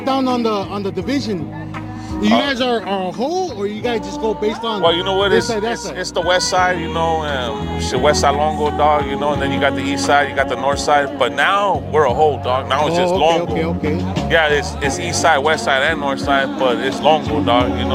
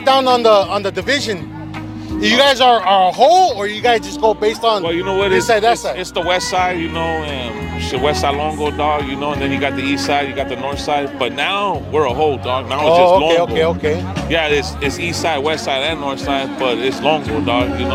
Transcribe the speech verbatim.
Down on the on the division. You guys are, are a whole, or you guys just go based on well, you know what, this it's, side, that it's, side? It's the west side, you know, um, shit, West Side Longo, dog, you know, and then you got the east side, you got the north side. But now we're a whole, dog. Now it's oh, just okay, Longo. Okay, okay, okay. Yeah, it's it's east side, west side, and north side, but it's Longo, dog, you know.